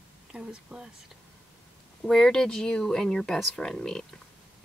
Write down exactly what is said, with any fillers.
I was blessed. Where did you and your best friend meet?